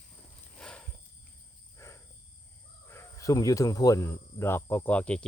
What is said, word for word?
ซุ่มอยู่ถึงพ่นดอกกอกๆเก๋